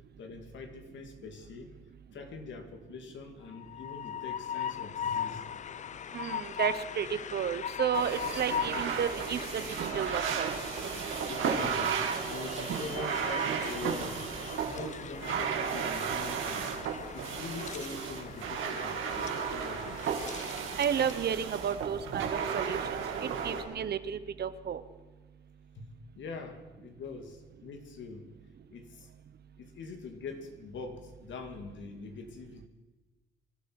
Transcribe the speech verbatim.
to identify different species, tracking their population, and even detect signs of disease. Hmm, that's pretty cool. So it's like giving the reefs a digital buffer. So it's starting to work. More information is coming in, and it's really promising in the future. I love hearing about those kind of solutions. It gives me a little bit of hope. Yeah, it does. Me too. It's it's easy to get bogged down in the negativity